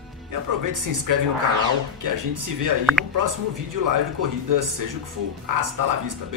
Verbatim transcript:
E aproveita e se inscreve no canal, que a gente se vê aí no próximo vídeo live corrida, seja o que for. Hasta la vista.